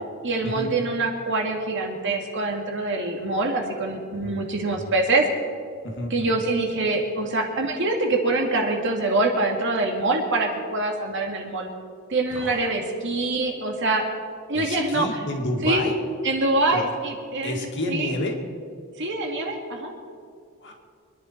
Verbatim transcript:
y el mall Ujú. tiene un acuario gigantesco adentro del mall, así con muchísimos peces, Ujú. que yo sí dije, o sea, imagínate que ponen carritos de golf adentro del mall para que puedas andar en el mall. Tienen un área de esquí, o sea, yo dije: "No", ¿Esquí en sí, Dubái? en Dubái, ¿O sí, es esquí en sí, nieve? sí, de nieve, ajá. Guau.